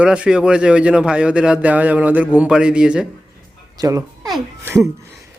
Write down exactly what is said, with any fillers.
ওরা শুয়ে পড়েছে, ওই জন্য ভাই ওদের আর দেওয়া যাবে না, ওদের ঘুম পাড়িয়ে দিয়েছে। চলো